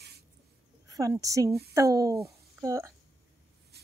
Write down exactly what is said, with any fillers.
ฟันสิงโตก็